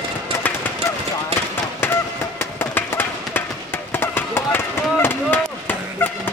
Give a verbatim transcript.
(no speech)